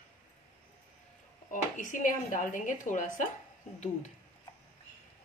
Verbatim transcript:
और इसी में हम डाल देंगे थोड़ा सा दूध।